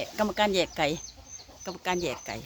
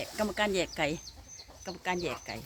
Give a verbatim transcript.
กรรมการแยกไก่กรรมการแยกไก่